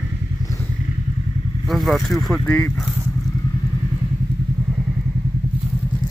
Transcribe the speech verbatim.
That's about two foot deep.